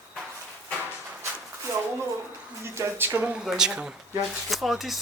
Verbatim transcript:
Ya oğlum, Yiğit gel çıkalım buradan. Çıkalım. Gel, gel çıkalım. Fatih